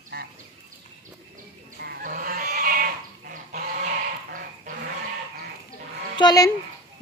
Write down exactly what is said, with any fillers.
চলেন